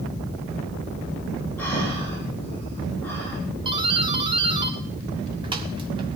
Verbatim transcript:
(no speech)